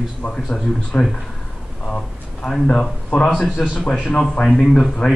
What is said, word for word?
these buckets as you described. Uh, and uh, for us, it's just a question of finding the right